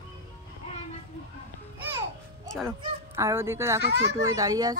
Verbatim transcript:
চলো আর ওদিকে দেখো ছোট হয়ে দাঁড়িয়ে আছে।